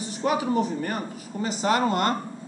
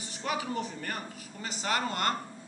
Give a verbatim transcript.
Esses quatro movimentos começaram a